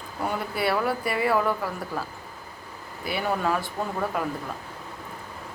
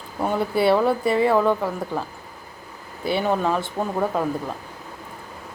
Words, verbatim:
உங்களுக்கு எவ்வளோ தேவையோ அவ்வளோ கலந்துக்கலாம். தேன் ஒரு நாலு ஸ்பூன் கூட கலந்துக்கலாம்.